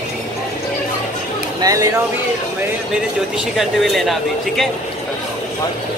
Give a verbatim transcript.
मैं ले रहा हूँ अभी, मेरे मेरे ज्योतिषी करते हुए लेना अभी, ठीक है। और